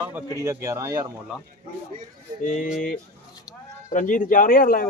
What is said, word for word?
ਬੱਕਰੀ ਦਾ ਗਿਆਰਾਂ ਹਜ਼ਾਰ ਮੁੱਲ ਆ ਤੇ ਰਣਜੀਤ ਚਾਰ ਹਜ਼ਾਰ ਲਾਇਆ